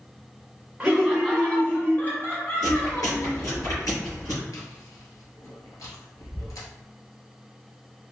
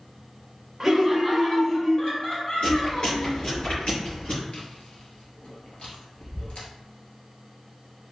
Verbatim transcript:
(no speech)